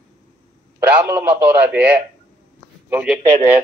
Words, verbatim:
బ్రాహ్మణుల మతం రాదే నువ్వు చెప్పేదే